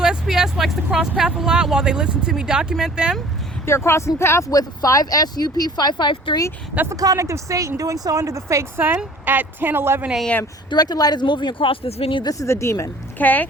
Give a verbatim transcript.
U S P S likes to cross path a lot while they listen to me document them. They're crossing path with five S U P five five three. That's the conduct of Satan doing so under the fake sun at ten eleven a m Directed light is moving across this venue. This is a demon, okay?